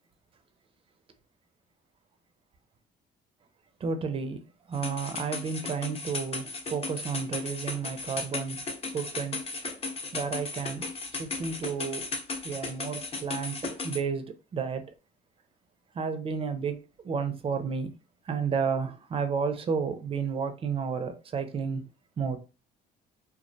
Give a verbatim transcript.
Totally. Uh, I've been trying to focus on reducing my carbon footprint where I can, switching to a more plant based diet has been a big one for me. And uh, I've also been walking or cycling more.